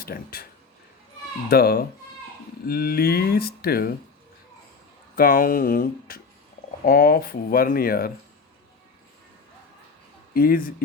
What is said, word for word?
The least count of Vernier is